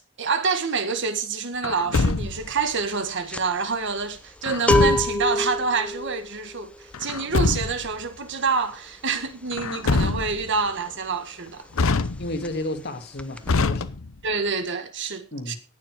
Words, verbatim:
啊，但是每个学期其实那个老师你是开学的时候才知道，然后有的就能不能请到他都还是未知数。其实你入学的时候是不知道你你可能会遇到哪些老师的，因为这些都是大师嘛。对对对，是。嗯。